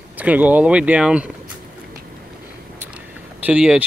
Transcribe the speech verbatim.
It's going to go all the way down to the edge